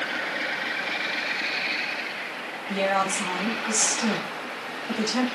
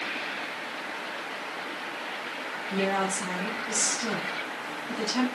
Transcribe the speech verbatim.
The air outside is still, but the temperature